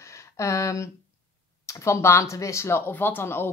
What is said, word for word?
um, van baan te wisselen of wat dan ook.